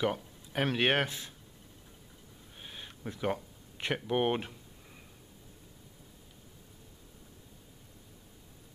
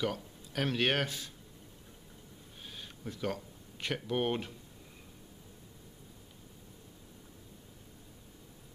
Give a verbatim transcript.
got M D F, we've got chipboard,